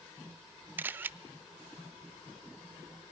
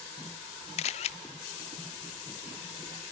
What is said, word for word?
(no speech)